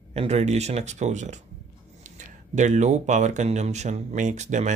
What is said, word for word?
and radiation exposure. Their low power consumption makes them